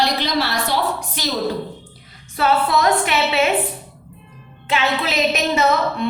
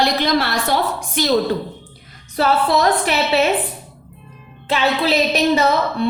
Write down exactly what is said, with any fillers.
molecular mass of C O two. So our first step is calculating the